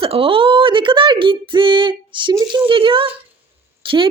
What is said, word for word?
Oo, ne kadar gitti. Şimdi kim geliyor? Kedi.